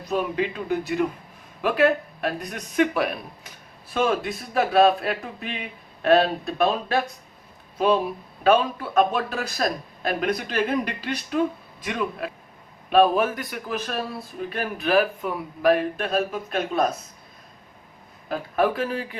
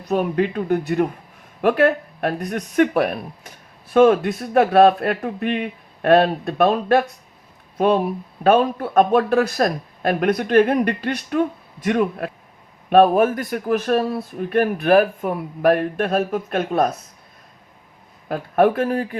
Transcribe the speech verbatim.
from B two to zero. Okay, and this is C point. So this is the graph A to B and the bound x from down to upward direction and velocity again decrease to zero. Now all these equations we can derive from by the help of calculus. But how can we